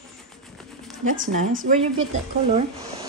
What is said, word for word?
That's nice. Where you get that color?